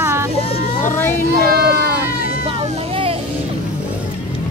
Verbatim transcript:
Aray na.